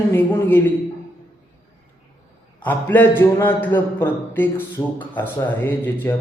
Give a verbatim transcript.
निघून गेली. आपल्या जीवनातलं प्रत्येक सुख असं आहे ज्याच्या